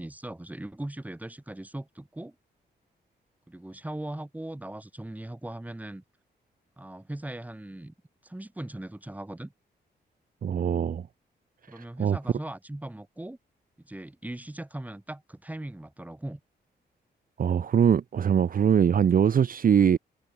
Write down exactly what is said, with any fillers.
있어. 그래서 일곱 시부터 여덟 시까지 수업 듣고, 그리고 샤워하고 나와서 정리하고 하면은 아, 회사에 한 삼십 분 전에 도착하거든. 오, 그러면 어, 회사 그, 가서 아침밥 먹고 이제 일 시작하면 딱 그 타이밍이 맞더라고. 어, 그럼, 어, 잠깐만, 그러면 한 여섯 시